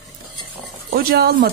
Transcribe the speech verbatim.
Ocağa almadan